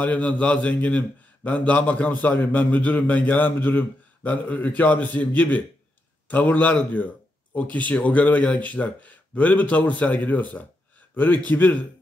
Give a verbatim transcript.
Meryem'den daha zenginim, ben daha makam sahibiyim, ben müdürüm, ben genel müdürüm, ben ülke abisiyim gibi tavırlar diyor o kişi, o göreve gelen kişiler böyle bir tavır sergiliyorsa, böyle bir kibir